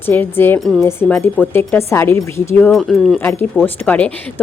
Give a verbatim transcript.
যে সীমাদি প্রত্যেকটা শাড়ির ভিডিও আর কি পোস্ট করে। তো